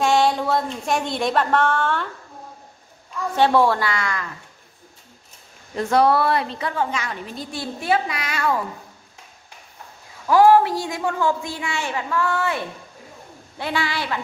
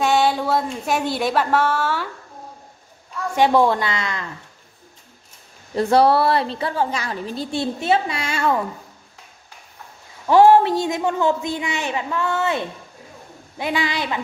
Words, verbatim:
Xe luôn. Xe gì đấy bạn Bo? Xe bồn à? Được rồi, mình cất gọn gàng để mình đi tìm tiếp nào. Ô, mình nhìn thấy một hộp gì này bạn Bo ơi. Đây này, bạn